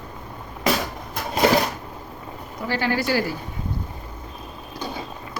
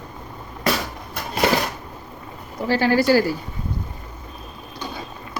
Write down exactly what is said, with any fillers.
তরকারিটা নেড়ে ছেড়ে দিই।